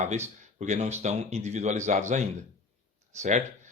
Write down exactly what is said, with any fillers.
porque não estão individualizados ainda, certo?